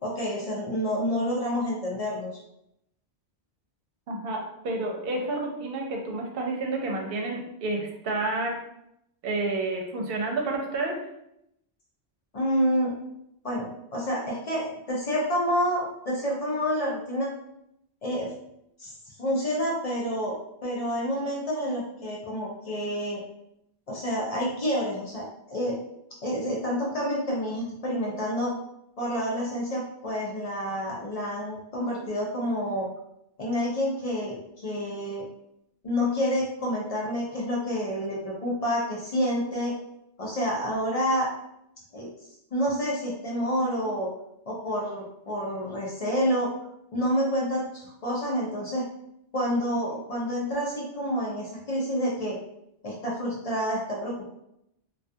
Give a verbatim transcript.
ok, o sea, no, no logramos entendernos. Ajá, pero esa rutina que tú me estás diciendo que mantienen está eh, funcionando para ustedes. Mm, bueno, o sea, es que de cierto modo, de cierto modo la rutina eh, s- funciona, pero, pero hay momentos en los que como que, o sea, hay quiebres, o sea, eh, eh, sí, tantos cambios que mi hija está experimentando por la adolescencia, pues la, la han convertido como en alguien que, que no quiere comentarme qué es lo que le preocupa, qué siente. O sea, ahora eh, no sé si es temor o, o por, por recelo, no me cuenta sus cosas, entonces cuando, cuando entra así como en esa crisis de que está frustrada, está preocupada,